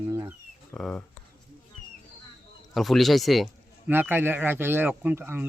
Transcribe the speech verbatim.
না আর পুলিশ আইছে না কাইলে রাতে এরকম